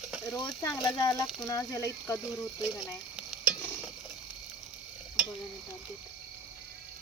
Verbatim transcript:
रोज चांगला जायला लागतो ना, आज याला इतका दूर होतोय का नाही बघा ना.